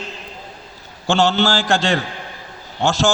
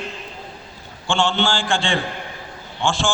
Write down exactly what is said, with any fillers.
কোনো অন্যায় কাজের অসৎ